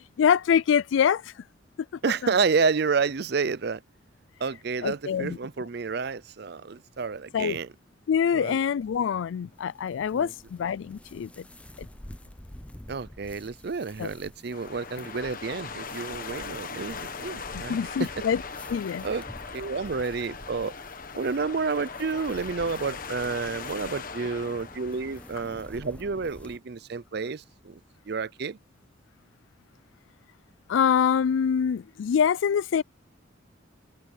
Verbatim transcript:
You have three kids, yes? Yeah, you're right. You say it right. Okay, that's the Okay. first one for me, right? So let's start it So again. two Right. and one. I, I, I was writing two, but it, Okay, let's do it. so Uh, Let's see what, what can we get at the end. If you're waiting, okay, let's do it. Right? let's see it. Okay, I'm ready. Oh, want to know more about you? Let me know about uh, more about you. Do you live? Uh, do- have you ever lived in the same place since you were a kid? Um, yes, in the same.